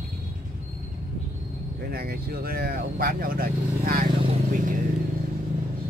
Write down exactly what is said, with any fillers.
Cái này ngày xưa cái ông bán cho cái đời chủ thứ hai nó không bị